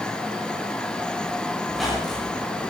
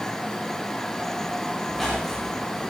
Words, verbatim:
(no speech)